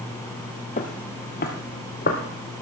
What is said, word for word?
(no speech)